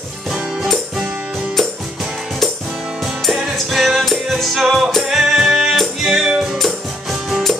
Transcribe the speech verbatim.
And it's clear to me that so have you.